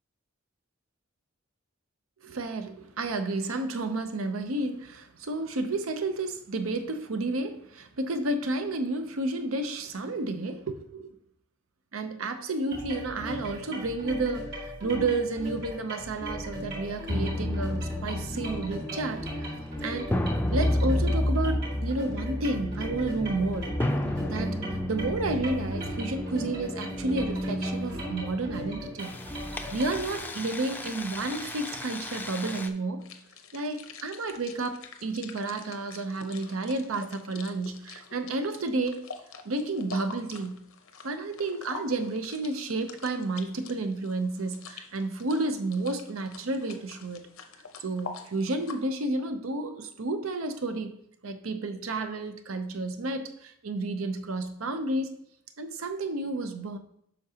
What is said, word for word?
Fair. I agree. Some traumas never heal. So, should we settle this debate the foodie way? Because we're trying a new fusion dish someday. And absolutely, you know, I'll also bring you the noodles and you bring the masala so that we are creating a spicy noodle chat. And let's also talk about, you know, one thing I want to know more. That the more I realize fusion cuisine is actually a reflection of modern identity. We are not living in one fixed cultural bubble anymore. Like, I might wake up eating parathas or have an Italian pasta for lunch, and end of the day, drinking bubble tea. But I think our generation is shaped by multiple influences, and food is most natural way to show it. So, fusion dishes, you know, those do tell a story. Like, people traveled, cultures met, ingredients crossed boundaries, and something new was born.